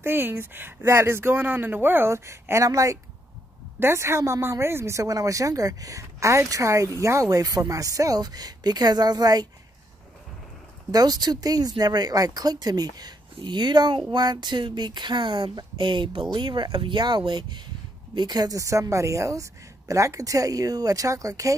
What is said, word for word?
things that is going on in the world. And I'm like, that's how my mom raised me. So when I was younger, I tried Yahweh for myself because I was like, those two things never like clicked to me. You don't want to become a believer of Yahweh because of somebody else. But I could tell you a chocolate cake